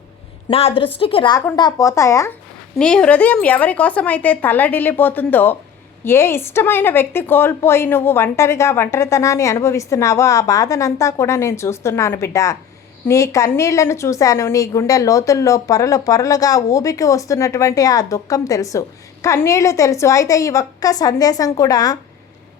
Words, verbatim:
నా దృష్టికి రాకుండా పోతాయా? నీ హృదయం ఎవరి కోసమైతే తల్లడిల్లిపోతుందో, ఏ ఇష్టమైన వ్యక్తి కోల్పోయి నువ్వు ఒంటరిగా ఒంటరితనాన్ని అనుభవిస్తున్నావో ఆ బాధనంతా కూడా నేను చూస్తున్నాను బిడ్డ. నీ కన్నీళ్లను చూశాను. నీ గుండె లోతుల్లో పొరలు పొరలుగా ఊబికి వస్తున్నటువంటి ఆ దుఃఖం తెలుసు, కన్నీళ్లు తెలుసు. అయితే ఈ ఒక్క సందేశం కూడా